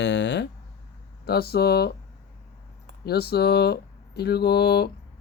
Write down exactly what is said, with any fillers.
다섯, 여섯, 일곱,